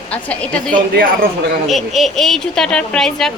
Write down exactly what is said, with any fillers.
আচ্ছা এটা এই এই জুতাটার প্রাইস রাখ